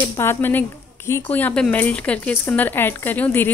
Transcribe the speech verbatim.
के बाद मैंने घी को यहाँ पे मेल्ट करके इसके अंदर ऐड कर रही हूँ। धीरे